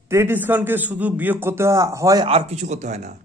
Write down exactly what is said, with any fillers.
Trade ডিসকাউন্টকে শুধু বিয়োগ করতে হয় আর কিছু করতে হয় না।